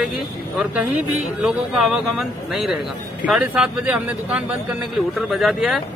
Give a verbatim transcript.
और कहीं भी लोगों का आवागमन नहीं रहेगा। साढ़े सात बजे हमने दुकान बंद करने के लिए हुटर बजा दिया है।